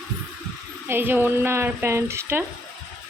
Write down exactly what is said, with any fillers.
এই যে ওড়না আর প্যান্টটা